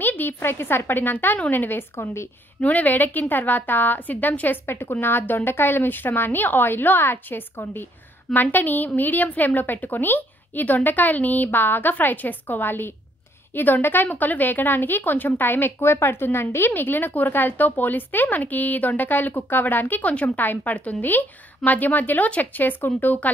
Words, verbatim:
Deep ఫ్రైకి సరిపడినంత నూనెను వేసుకోండి. నూనె వేడెక్కిన తర్వాత సిద్ధం చేసి పెట్టుకున్న దొండకాయల మిశ్రమాన్ని ఆయిల్లో యాడ్ చేసుకోండి. మంటని మీడియం ఫ్లేమ్లో పెట్టుకొని ఈ దొండకాయలని బాగా ఫ్రై చేసుకోవాలి. ఈ దొండకాయ ముక్కలు వేగడానికి కొంచెం టైం ఎక్కువే పడుతుందండి. మిగిలిన కూరగాయలతో పోలిస్తే మనకి దొండకాయలు కుక్ అవ్వడానికి కొంచెం టైం పడుతుంది. మధ్య మధ్యలో చెక్ చేసుకుంటూ